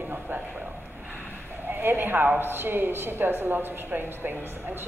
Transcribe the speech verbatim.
not that well. Anyhow, she, she does a lot of strange things, and she